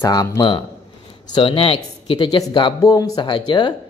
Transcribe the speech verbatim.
sama. So next, kita just gabung sahaja